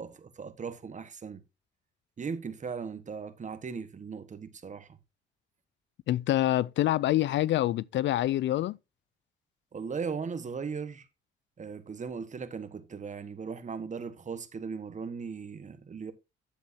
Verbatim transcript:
في في أطرافهم أحسن. يمكن فعلا أنت أقنعتني في النقطة دي بصراحة. انت بتلعب اي حاجة او بتتابع اي رياضة؟ والله هو أنا صغير، آه، كنت زي ما قلت لك أنا كنت ب- يعني بروح مع مدرب خاص كده بيمرني آه، اللياقة.